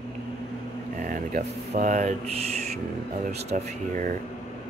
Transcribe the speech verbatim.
And we got fudge and other stuff here.